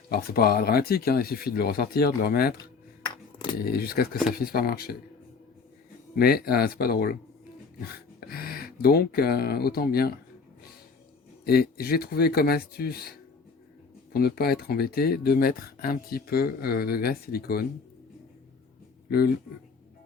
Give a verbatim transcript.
Alors c'est pas dramatique, hein, il suffit de le ressortir, de le remettre, et jusqu'à ce que ça finisse par marcher. Mais euh, c'est pas drôle. Donc euh, autant bien. Et j'ai trouvé comme astuce, pour ne pas être embêté, de mettre un petit peu euh, de graisse silicone. Le,